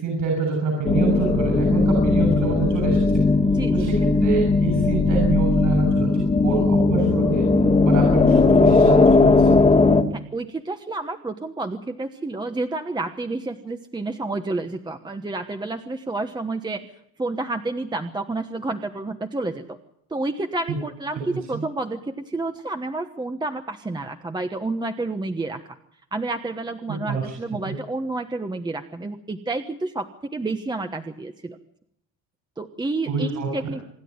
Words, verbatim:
Screen টাইমটা যখন আপনি নিয়ন্ত্রণ করেন, এখন আপনি নিয়ন্ত্রণের মধ্যে চলে এসেছেন। জি। তো সেক্ষেত্রে এই স্ক্রিন টাইম নিয়ন্ত্রণে আনার জন্য ঠিক কোন অভ্যাসগুলোকে মানে আপনার সবচেয়ে বেশি সাহায্য করেছে? হ্যাঁ, ওই ক্ষেত্রে আসলে আমার প্রথম পদক্ষেপটা ছিল যেহেতু আমি রাতে বেশি আসলে স্ক্রিনে সময় চলে যেত আমার যে রাতের বেলা আসলে শোয়ার সময় যে ফোনটা হাতে নিতাম তখন আসলে ঘন্টার পর ঘন্টা চলে যেত। তো ওই ক্ষেত্রে আমি হুম, করলাম কি যে বুঝেছি। প্রথম পদক্ষেপে ছিল হচ্ছে আমি আমার ফোনটা আমার পাশে না রাখা বা এটা অন্য একটা রুমে গিয়ে রাখা। আমি রাতের বেলা খুব ঘুমানোর আগে আসলে মোবাইলটা অন্য একটা রুমে গিয়ে রাখতাম এবং এটাই কিন্তু সবথেকে বেশি আমার কাজে দিয়েছিল। তো এই, খুবই এই চমৎকার! টেকনিক